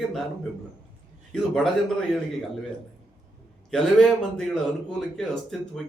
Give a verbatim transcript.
ನಾನು ಬೆಂಬಲ. ಇದು ಬಡ ಜನರ ಏಳಿಗೆಗೆ ಅಲ್ಲವೇ ಅಲ್ಲ, ಕೆಲವೇ ಮಂದಿಗಳ ಅನುಕೂಲಕ್ಕೆ, ಅಸ್ತಿತ್ವಕ್ಕೆ